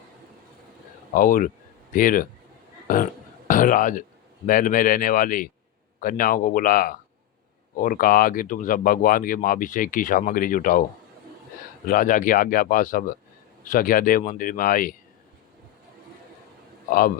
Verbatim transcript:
और फिर राज महल में रहने वाली कन्याओं को बुलाया और कहा कि तुम सब भगवान के महाभिषेक की सामग्री जुटाओ। राजा की आज्ञा पास सब सखिया देव मंदिर में आई। अब